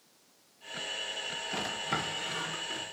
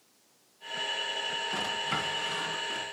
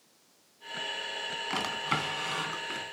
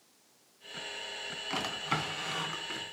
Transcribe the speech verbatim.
(no speech)